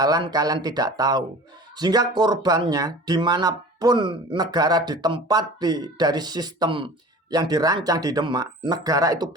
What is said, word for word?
jalan kalian tidak tahu. Sehingga korbannya dimanapun negara ditempati dari sistem yang dirancang di Demak, negara itu